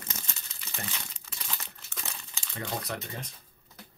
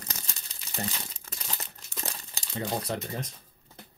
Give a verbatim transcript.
Thanks. I got all excited there, guys.